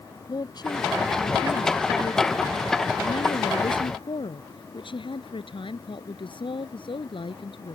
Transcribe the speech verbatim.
Lord Cheever and a relation quarrel, which he had for a time thought would dissolve his old life into